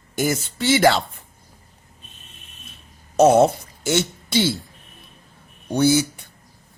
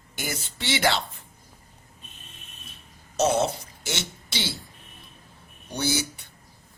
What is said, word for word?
a speed up of eighty with